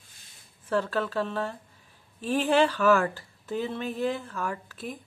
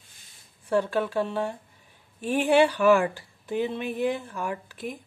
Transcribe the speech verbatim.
Circle करना है। ई है हार्ट, तो इनमें ये हार्ट की